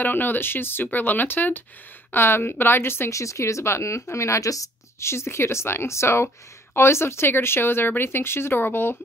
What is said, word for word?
I don't know that she's super limited, um, but I just think she's cute as a button. I mean, I just, she's the cutest thing. So always love to take her to shows. Everybody thinks she's adorable.